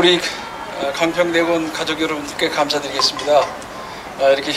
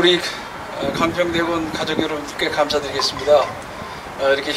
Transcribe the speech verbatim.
우리 간평대군 가족 여러분께 감사드리겠습니다. 이렇게